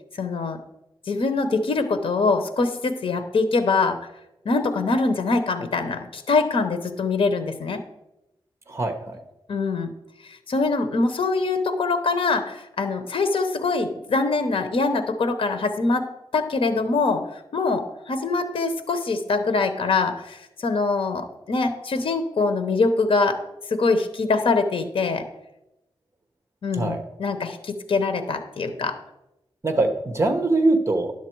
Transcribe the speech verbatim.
その、自分のできることを少しずつやっていけば、なんとかなるんじゃないかみたいな期待感でずっと見れるんですね。はいはい。うん。そういうのも、もうそういうところから、あの、最初すごい残念な嫌なところから始まったけれども、もう始まって少ししたぐらいから、その、ね、主人公の魅力がすごい引き出されていて、うん、はい。なんか引きつけられたっていうか。なんか、ジャンルで言うと、